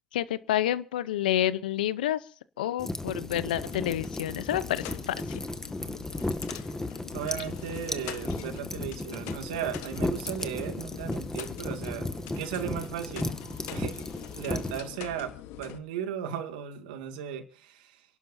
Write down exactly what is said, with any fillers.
Que te paguen por leer libros o por ver la televisión. Eso me parece fácil. Obviamente, eh, ver la televisión, o sea, a mí me gusta leer, no te voy a mentir, pero o sea, ¿qué sale más fácil? ¿Levantarse a jugar un libro o, o- o no sé,